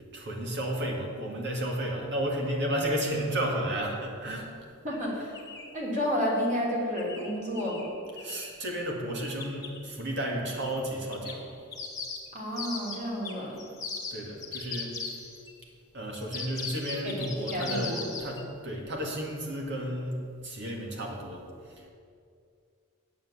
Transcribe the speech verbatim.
纯消费，我们在消费了，那我肯定得把这个钱赚回来啊。那你赚回来不应该就是工作吗？这边的博士生福利待遇超级超级好。哦，这样子。对的，就是，呃，首先就是这边读博，它的它对它的薪资跟企业里面差不多。